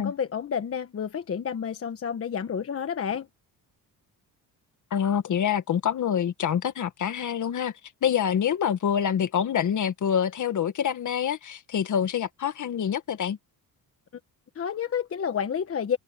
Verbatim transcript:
công việc ổn định nè, vừa phát triển đam mê song song để giảm rủi ro đó bạn. À, thì ra là cũng có người chọn kết hợp cả hai luôn ha. Bây giờ nếu mà vừa làm việc ổn định nè, vừa theo đuổi cái đam mê á, thì thường sẽ gặp khó khăn gì nhất vậy bạn? Ừm, khó nhất á chính là quản lý thời gian